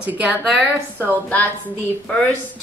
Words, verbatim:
together. So that's the first